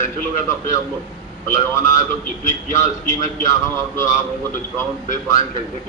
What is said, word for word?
ऐसे लोग ऐसा पे अब लगवाना है तो कितनी क्या स्कीम है, क्या हम अब आप हमको डिस्काउंट दे पाएंगे कैसे?